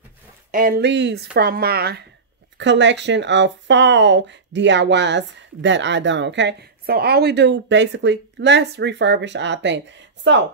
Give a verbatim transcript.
and leaves from my collection of fall D I Ys that I done, okay? So all we do, basically, let's refurbish our things. So